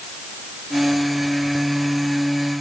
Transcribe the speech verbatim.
(no speech)